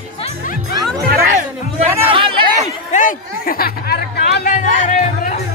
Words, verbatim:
Hey, hey, hey.